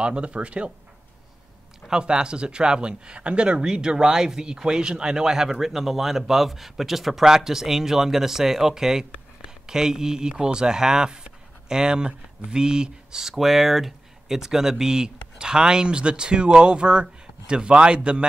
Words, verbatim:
bottom of the first hill. How fast is it traveling? I'm going to rederive the equation. I know I have it written on the line above, but just for practice, Angel, I'm going to say, okay, K E equals a half M V squared. It's going to be times the two over, divide the mass.